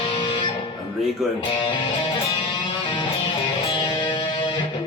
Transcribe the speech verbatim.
I'm really going